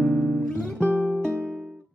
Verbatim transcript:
(no speech)